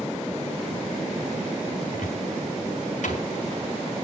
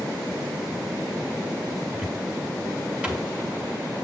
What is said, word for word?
(no speech)